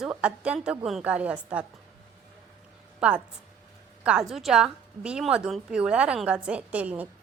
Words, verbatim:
काजू अत्यंत गुणकारी असतात. पाच. काजूच्या बीमधून पिवळ्या रंगाचे तेल निघते.